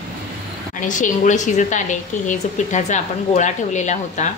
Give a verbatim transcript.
आणि शेंगुळे शिजत आले की हे जो पिठाचा आपण गोळा ठेवलेला होता